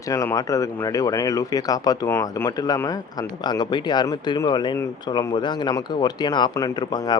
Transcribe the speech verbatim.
பிரச்சனையில மாட்டுறதுக்கு முன்னாடி உடனே லூஃபியை காப்பாற்றுவோம். அது மட்டும் இல்லாமல் அந்த அங்கே போயிட்டு யாருமே திரும்ப வரலன்னு சொல்லும்போது அங்கே நமக்கு ஒருத்தியான ஆப்பனன்ட் இருப்பாங்க.